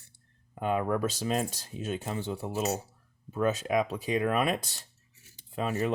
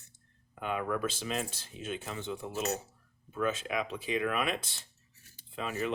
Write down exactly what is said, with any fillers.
Uh, rubber cement usually comes with a little brush applicator on it. Found your